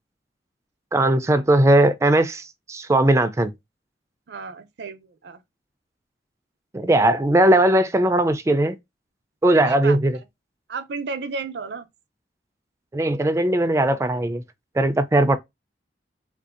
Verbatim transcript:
का आंसर तो है एम एस स्वामीनाथन। हाँ सही बोला। अरे यार मेरा लेवल मैच करना थोड़ा मुश्किल है, हो कोई जाएगा धीरे बात धीरे। है, आप इंटेलिजेंट हो ना। अरे इंटेलिजेंट नहीं, मैंने ज्यादा पढ़ा है ये करंट अफेयर।